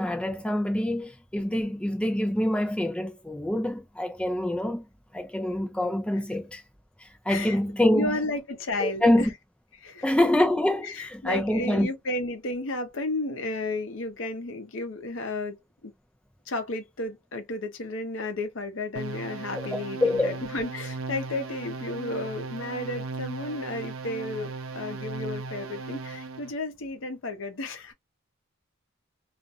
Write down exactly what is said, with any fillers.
mad at somebody, if they if they give me my favorite food, I can, you know, I can compensate. I can You think. are like a child. And I Like can uh, con- if anything happen, uh, you can give uh, chocolate to uh, to the children. Uh, they forgot and they are happily eating that one. Like that, if you uh, mad at someone, uh, if they uh, give your favorite thing, you just eat and forget that.